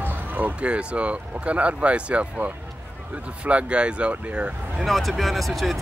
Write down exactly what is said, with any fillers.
Okay, so what kind of advice you have for little flag guys out there? You know, to be honest with you,